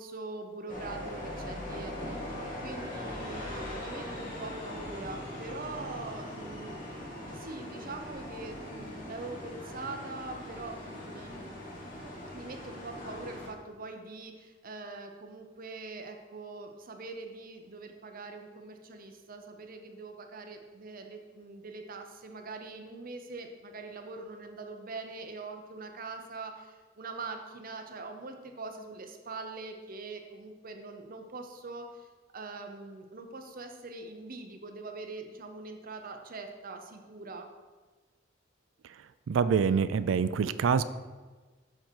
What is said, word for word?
burocratico che c'è dietro, quindi mi metto un po' paura, però mh, sì, diciamo che mh, l'avevo pensata, però mh, mi metto un po' paura il fatto poi di eh, comunque ecco, sapere di dover pagare un commercialista, sapere che devo pagare de- de- mh, delle tasse, magari in un mese magari il lavoro non è andato bene e ho anche una casa, una macchina, cioè ho molte cose sulle spalle che comunque non, non posso, ehm, non posso essere in bilico, devo avere, diciamo, un'entrata certa, sicura. Va bene, e beh, in quel caso